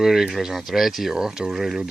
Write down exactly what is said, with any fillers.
Рік вже на третій, о, то вже люди